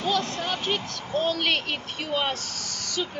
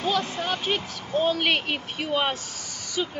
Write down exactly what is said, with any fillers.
Both subjects only if you are super